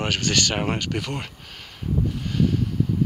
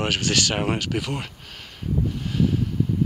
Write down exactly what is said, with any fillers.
with this silence before.